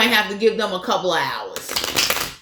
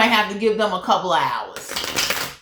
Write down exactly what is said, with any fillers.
I have to give them a couple of hours.